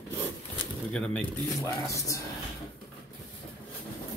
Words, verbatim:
We're gonna make these last.